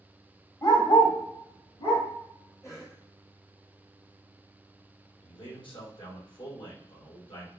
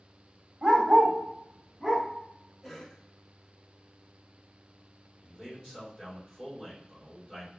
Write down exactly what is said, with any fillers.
He laid himself down at full length on old Diamond's